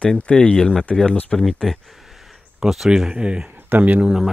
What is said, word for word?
resistente y el material nos permite construir eh, también una